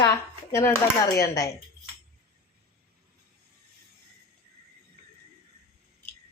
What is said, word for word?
ഇങ്ങനെ ഉണ്ടോന്ന് അറിയണ്ടേ?